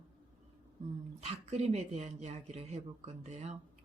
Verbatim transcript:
음, 닭그림에 대한 이야기를 해볼 건데요.